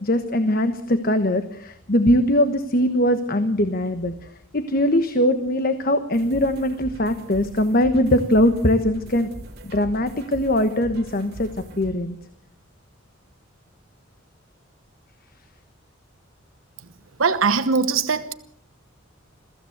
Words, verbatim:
just enhanced the color, the beauty of the scene was undeniable. It really showed me like how environmental factors combined with the cloud presence can dramatically alter the sunset's appearance. Well, I have noticed that